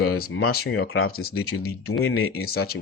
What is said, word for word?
because mastering your craft is literally doing it in such a